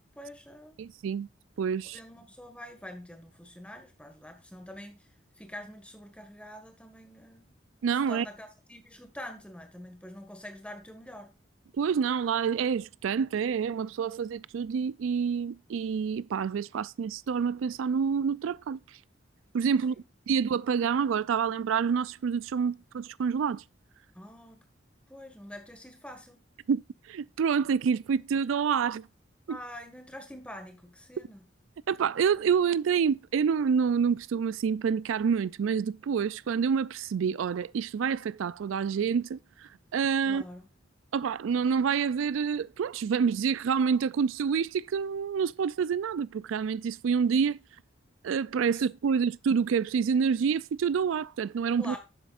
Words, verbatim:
Pois, eh, E sim, depois, podendo uma pessoa vai, vai metendo funcionários para ajudar, porque senão também ficares muito sobrecarregada, também eh, se não, é, torna cansativo e esgotante, não é? Também depois não consegues dar o teu melhor. pois não, lá é esgotante, é, é uma pessoa fazer tudo e, e, e pá, às vezes quase nem se dorme a pensar no, no trabalho. Por exemplo, no dia do apagão, agora estava a lembrar, os nossos produtos são todos descongelados. Ah, pois, não deve ter sido fácil. Pronto, aquilo foi tudo ao ar. Ai, não entraste em pânico, que cena. Epá, eu, eu entrei, em- eu não, não, não costumo assim panicar muito, mas depois, quando eu me apercebi, olha, isto vai afetar toda a gente, ah, Claro. opá, não, não vai haver, eh, pronto, vamos dizer que realmente aconteceu isto e que não se pode fazer nada, porque realmente isso foi um dia, eh, para essas coisas, tudo o que é preciso de energia, foi tudo ao ar, portanto não era um problema Claro.